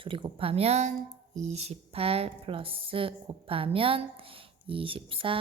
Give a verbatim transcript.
둘이 곱하면 이십팔 플러스 곱하면 이십사